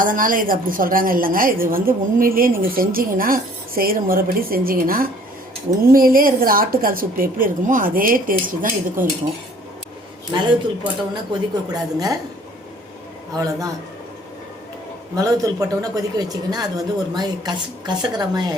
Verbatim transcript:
அதனால் இது அப்படி சொல்கிறாங்க இல்லைங்க. இது வந்து உண்மையிலேயே நீங்கள் செஞ்சிங்கன்னா, செய்கிற முறைப்படி செஞ்சிங்கன்னா உண்மையிலே இருக்கிற ஆட்டுக்கால் சூப் எப்படி இருக்குமோ அதே டேஸ்ட்டு தான் இதுக்கும் இருக்கும். மிளகுத்தூள் போட்டவுடனே கொதிக்கக்கூடாதுங்க, அவ்வளோதான். மிளகுத்தூள் போட்டவுடனே கொதிக்க வச்சிங்கன்னா அது வந்து ஒரு மாதிரி கச கசக்கிற மாதிரி